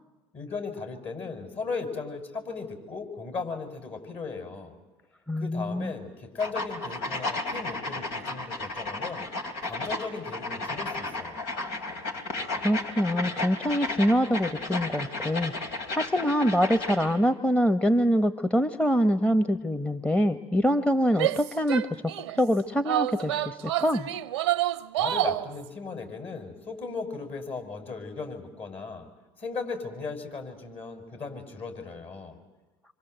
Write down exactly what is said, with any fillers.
의견이 다를 때는 서로의 입장을 차분히 듣고 공감하는 태도가 필요해요. 그 다음엔 음, 객관적인 데이터나 팀 목표를 기준으로 결정하면 감정적인 대립을 줄일 수 있어요. 그렇구나. 경청이 중요하다고 느끼는 것 같아. 하지만 말을 잘 안 하거나 의견 내는 걸 부담스러워하는 사람들도 있는데, 이런 경우에는 어떻게 미스터 하면 더 적극적으로 Penis, 참여하게 how's 될 수 about 있을까? tossing me one of those 말을 앞두는 balls? 팀원에게는 소규모 그룹에서 먼저 의견을 묻거나 생각을 정리할 시간을 주면 부담이 줄어들어요.